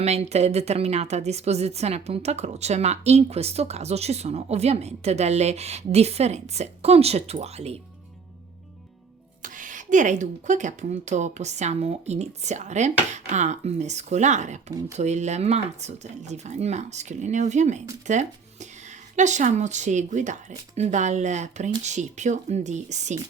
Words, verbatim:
determinata disposizione a punta croce, ma in questo caso ci sono ovviamente delle differenze concettuali. Direi dunque che appunto possiamo iniziare a mescolare appunto il mazzo del Divine Masculine e ovviamente lasciamoci guidare dal principio di Sync